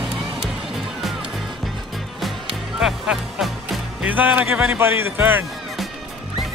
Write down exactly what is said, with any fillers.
He's not gonna give anybody the turn.